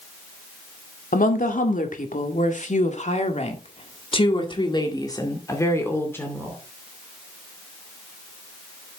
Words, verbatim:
Among the humbler people were a few of higher rank, two or three ladies and a very old general.